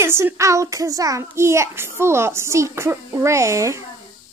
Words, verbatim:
It's an Alakazam E X Full Art Secret Rare.